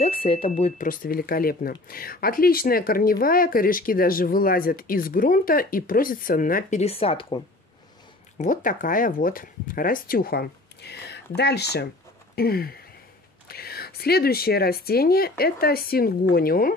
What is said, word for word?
это будет просто великолепно. Отличная корневая, корешки даже вылазят из грунта и просятся на пересадку. Вот такая вот растюха. Дальше. Следующее растение это сингониум.